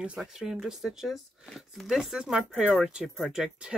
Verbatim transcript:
use like three hundred stitches. So this is my priority project,